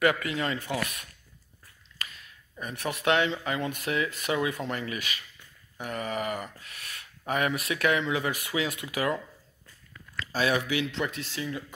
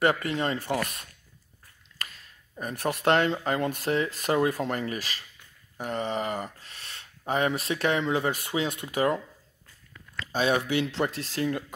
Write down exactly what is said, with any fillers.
Perpignan in France. And first time, I want to say sorry for my English. Uh, I am a C K M level three instructor. I have been practicing